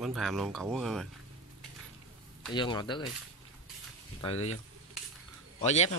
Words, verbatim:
Bánh phàm luôn cẩu rồi. Đi vô ngồi tước đi. Từ đi vô. Bỏ dép hả?